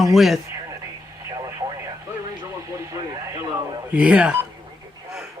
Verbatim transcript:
with. Yeah.